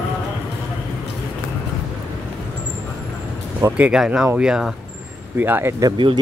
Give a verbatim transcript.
Okay guys, now we are we are at the building.